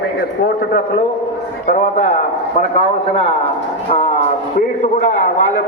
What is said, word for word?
sports డ్రెస్సులు, తర్వాత మనకు కావాల్సిన స్వీట్స్ కూడా వాళ్ళే